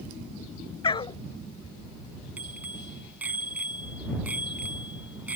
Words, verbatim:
(no speech)